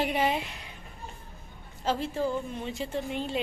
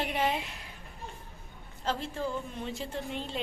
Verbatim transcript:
लग रहा है। अभी तो मुझे तो नहीं ले